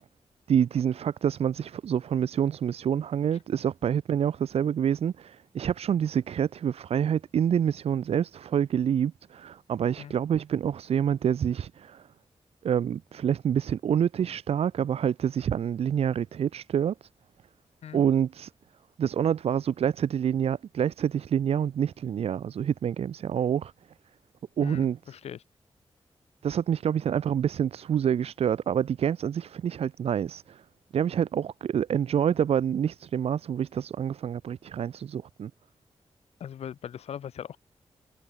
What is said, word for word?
Die, diesen Fakt, dass man sich so von Mission zu Mission hangelt, ist auch bei Hitman ja auch dasselbe gewesen. Ich habe schon diese kreative Freiheit in den Missionen selbst voll geliebt, aber ich glaube, ich bin auch so jemand, der sich ähm, vielleicht ein bisschen unnötig stark, aber halt, der sich an Linearität stört. Mhm. Und Dishonored war so gleichzeitig linear, gleichzeitig linear und nicht linear, also Hitman Games ja auch. Und mhm, verstehe ich. Das hat mich, glaube ich, dann einfach ein bisschen zu sehr gestört. Aber die Games an sich finde ich halt nice. Die habe ich halt auch äh, enjoyed, aber nicht zu dem Maße, wo ich das so angefangen habe, richtig reinzusuchten. Also bei, bei Dishonored, was ich halt auch